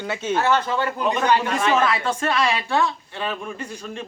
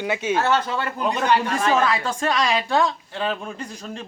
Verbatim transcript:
নাকি সবাই ফোন দিছে আইতাছে আইতা এরা কোনো ডিসিশন